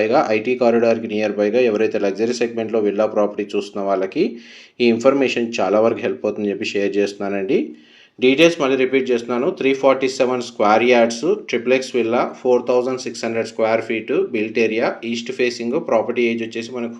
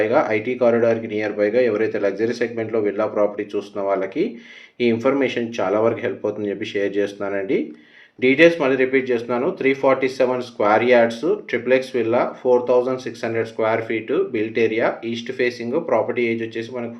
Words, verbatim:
IT కారిడార్కి near బైగా ఎవరైతే luxury సెగ్మెంట్లో villa property చూస్తున్న వాళ్ళకి ఈ ఇన్ఫర్మేషన్ చాలా వరకు హెల్ప్ అవుతుందని చెప్పి షేర్ చేస్తున్నానండి. డీటెయిల్స్ మళ్ళీ రిపీట్ చేస్తున్నాను. Three forty seven square yards triplex villa, four thousand six hundred square feet built area, east facing, property age వచ్చేసి మనకు